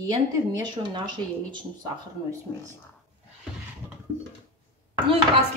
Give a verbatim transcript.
ингредиенты вмешиваем в нашу яичную сахарную смесь. Ну и последний